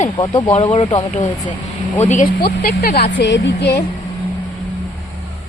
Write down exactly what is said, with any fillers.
কত বড় বড় টমেটো হয়েছে ওদিকে প্রত্যেকটা গাছে, এদিকে